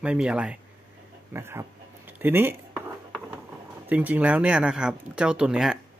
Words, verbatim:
ไม่มีอะไรนะครับทีนี้จริงๆแล้วเนี่ยนะครับเจ้าตัวเนี้ย